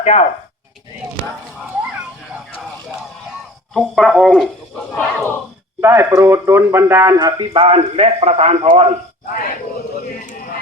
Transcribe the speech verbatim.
เจ้าทุกพระองค์ได้โปรดดลบันดาลอภิบาลและประทานพร